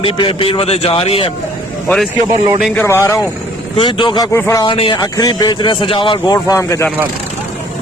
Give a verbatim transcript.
पीर जा रही है और इसके ऊपर लोडिंग करवा रहा हूँ। कोई धोखा कोई फरार नहीं है। अखरी बेच रहे सजावल गोट फार्म के जानवर।